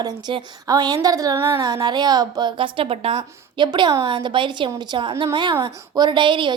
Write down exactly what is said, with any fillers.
இருந்துச்சு, அவன் எந்த இடத்துலலாம் நிறையா கஷ்டப்பட்டான், எப்படி அவன் அந்த பயிற்சியை முடித்தான், அந்த மாதிரி அவன் ஒரு டைரி